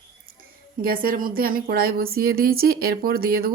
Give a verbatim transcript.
গ্যাসের মধ্যে আমি কড়াই বসিয়ে দিয়েছি, এরপর দিয়ে দেবো